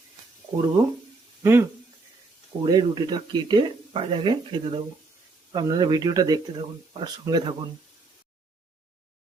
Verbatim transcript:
করব, হুম করে রুটিটা কেটে পায়রাকে খেতে দেবো। আপনারা ভিডিওটা দেখতে থাকুন আর সঙ্গে থাকুন।